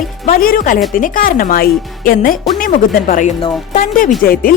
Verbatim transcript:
വലിയൊരു കലഹത്തിന് കാരണമായി എന്ന് ഉണ്ണി മുകുന്ദൻ പറയുന്നു. തന്റെ വിജയത്തിൽ